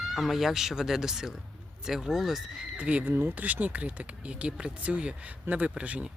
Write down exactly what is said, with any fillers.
А маяк, що веде до сили. Це голос, твій внутрішній критик, який працює на випередження.